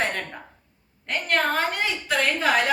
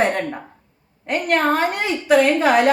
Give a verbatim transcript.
തരണ്ട. ഞാൻ ഇത്രയും കാലം